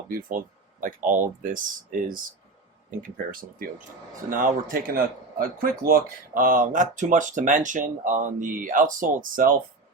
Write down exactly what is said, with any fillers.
beautiful like all of this is in comparison with the O G. So now we're taking a, a quick look, uh, not too much to mention on the outsole itself.